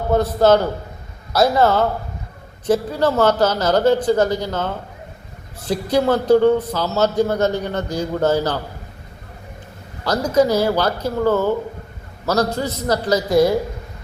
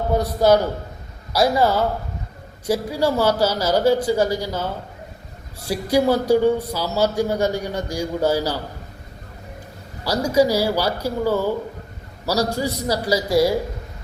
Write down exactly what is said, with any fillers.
పరుస్తాడు. ఆయన చెప్పిన మాట నెరవేర్చగలిగిన శక్తిమంతుడు, సామర్థ్యము కలిగిన దేవుడు ఆయన. అందుకనే వాక్యంలో మనం చూసినట్లయితే